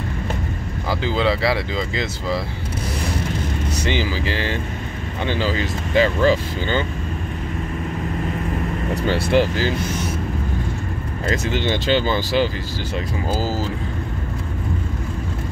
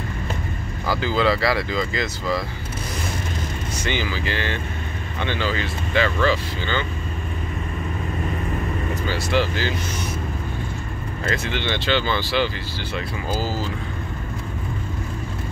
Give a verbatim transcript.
I'll do what I gotta do, I guess, if I see him again. I didn't know he was that rough, you know? That's messed up, dude. I guess he lives in that trailer by himself. He's just like some old